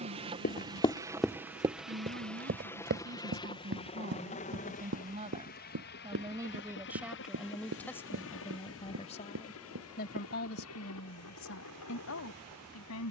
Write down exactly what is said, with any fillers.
They're learning to read a chapter in the New Testament of the other side. Then from all this beyond, I saw, I think, oh, the grand